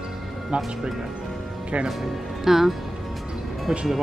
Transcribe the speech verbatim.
Not Springer, Canopy. Uh. Which is the